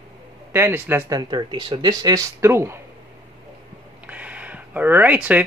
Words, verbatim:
ten is less than thirty. So this is true. Alright, so if